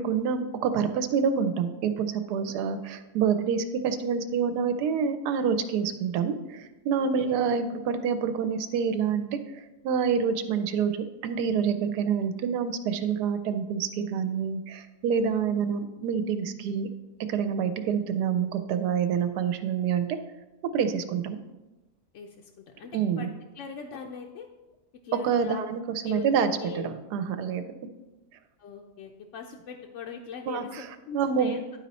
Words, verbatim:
కొన్నాం. ఒక పర్పస్ మీద కొంటాం. ఇప్పుడు సపోజ్ బర్త్‌డేస్‌కి, ఫెస్టివల్స్‌కి ఉన్నవైతే ఆ రోజుకే యేసుకుంటాం. నార్మల్‌గా ఎప్పుడు పడితే అప్పుడు కొనేస్తే ఎలా అంటే ఆహ్, ఈరోజు మంచి రోజు అంటే ఈరోజు ఎక్కడికైనా వెళ్తున్నాం స్పెషల్‌గా టెంపుల్స్‌కి కానీ, లేదా ఏదైనా మీటింగ్స్‌కి ఎక్కడైనా బయటికెళ్తున్నాము కొత్తగా ఏదైనా ఫంక్షన్ ఉంది అంటే అప్పుడేసేసుకుంటాం. ఏసేసుకుంటారు. అంటే హ్మ్. పర్టిక్యులర్‌గా దాన్నయితే ఇట్లా ఒక దాచి దాని కోసమయితే దేవుడికి దాచిపెట్టడం. అహా! లేదు. ఓకే. ఓకే. పసుపు పెట్టుకోవడం ఇట్లాంటియేమైనా సెట్టింగ్స్ వామ్మో! ఉన్నాయా?